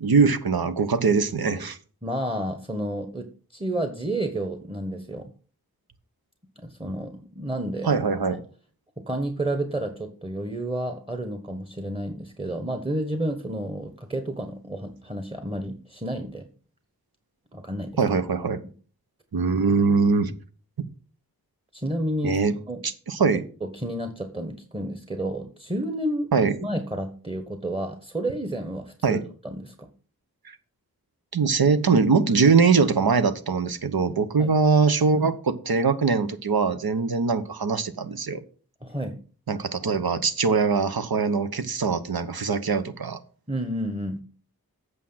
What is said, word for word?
裕福なご家庭ですね。まあ、その、うちは自営業なんですよ。その、なんで、はいはいはい。他に比べたらちょっと余裕はあるのかもしれないんですけど、まあ全然自分、その、家計とかのおは話あんまりしないんで、わかんないんではいはいすけど。はいはい。うーん。ちなみに、そえー、の、ちはい。ちょっと気になっちゃったんで聞くんですけど、じゅうねんはい。まえからっていうことは、それ以前は普通だっはい。たんですか？でもせ多分もっとじゅうねん以上とか前だったと思うんですけど、僕はい。が小学校低学年の時は全然なんか話してたんですよ。はい。なんか例えば父親が母親のケツ触ってなんかふざけ合うとか、うんうん